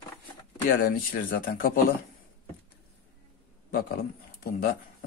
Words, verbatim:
Diğerlerinin içleri zaten kapalı. Bakalım bunda